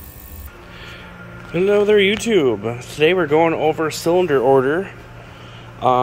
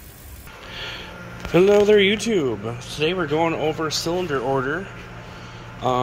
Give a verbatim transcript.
Hello there, YouTube. Today we're going over cylinder order